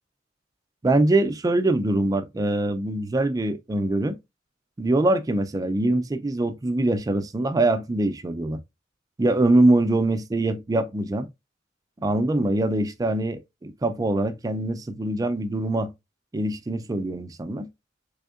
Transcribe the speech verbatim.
Bence şöyle de bir durum var. Ee, bu güzel bir öngörü. Diyorlar ki mesela yirmi sekiz ile otuz bir yaş arasında hayatın değişiyor diyorlar. Ya ömrüm boyunca o mesleği yap yapmayacağım. Anladın mı? Ya da işte hani kafa olarak kendini sıfırlayacağım bir duruma eriştiğini söylüyor insanlar.